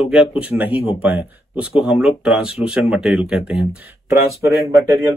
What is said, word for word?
हो गया, कुछ नहीं हो पाए, उसको हम लोग ट्रांसलूसेंट मटेरियल कहते हैं। Transparent material